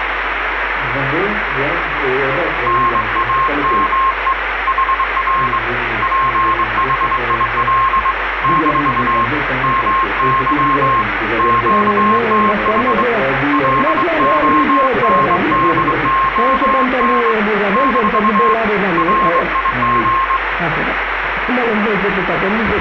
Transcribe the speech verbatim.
Namun yang ada dari yang sekali itu dia mengambil tangan kaki untuk dia juga yang macam macam video kan kalau kita tadi dia macam tadi bola dengan apa kita kita